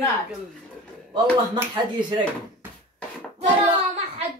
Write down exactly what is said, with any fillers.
والله ما حد يسرقني. والله ما حد